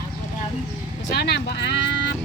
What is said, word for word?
เช้าน้ำบ่อาบ